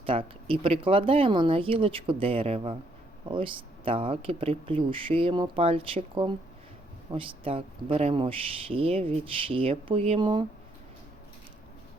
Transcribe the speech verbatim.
Так, і прикладаємо на гілочку дерева. Ось так, і приплющуємо пальчиком. Ось так, беремо ще, відщепуємо.